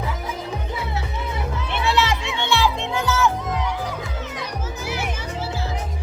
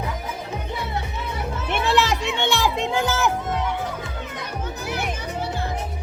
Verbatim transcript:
Sino last? Sino last? Sino last?